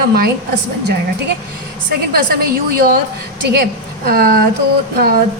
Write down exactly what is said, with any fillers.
Mind अस बन जाएगा, ठीक है। सेकंड पर्सन में यू, योर, ठीक है। तो